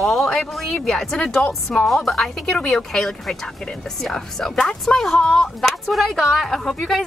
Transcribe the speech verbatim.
I believe. Yeah, it's an adult small, but I think it'll be okay like if I tuck it into stuff. Yeah. So that's my haul. That's what I got. I hope you guys